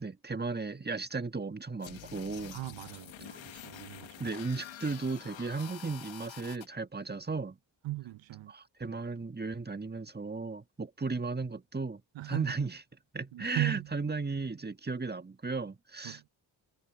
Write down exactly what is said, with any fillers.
네, 대만에 야시장이 또 엄청 많고, 아, 맞아요. 네, 음식들도 되게 한국인 입맛에 잘 맞아서 한국인 취향. 대만 여행 다니면서 먹부림 하는 것도 상당히, 네, 상당히 이제 기억에 남고요. 저,